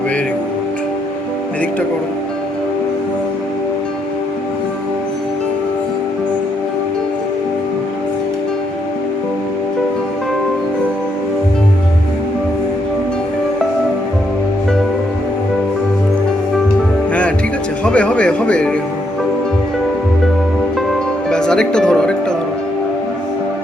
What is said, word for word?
Very good, এদিকটা করো। হ্যাঁ ঠিক আছে, হবে হবে হবে। ব্যাস, আরেকটা ধরো, আরেকটা ধরো।